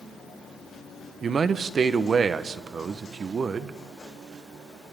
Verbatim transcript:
You might have stayed away, I suppose, if you would.